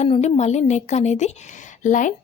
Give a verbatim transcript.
నుండి మళ్ళీ నెక్ అనేది లైన్